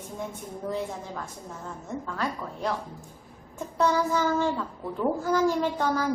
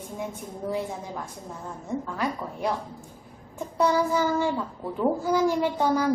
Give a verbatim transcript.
계시는 진노의 잔을 마신 나라는 망할 거예요. 특별한 사랑을 받고도 하나님을 떠난